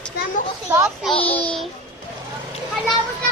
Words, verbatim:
Nama ko si Sophie.